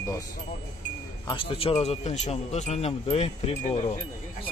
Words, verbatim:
Dos. Hasta чор ҳазор нишон дод. Мен намудои приборо.